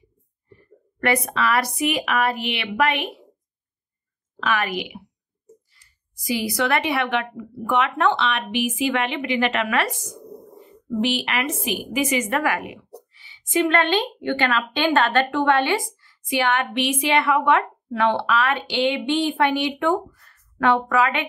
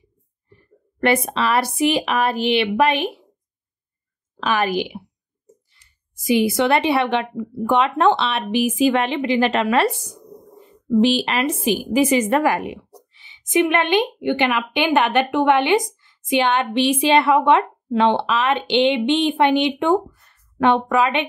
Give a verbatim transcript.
plus R C R A by R A. See, so that you have got, got now R B C value between the terminals B and C. This is the value. Similarly, you can obtain the other two values. See, R B C I have got. Now R A B if I need to. Now product